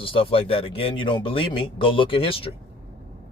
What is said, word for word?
and stuff like that. Again, you don't believe me? Go look at history.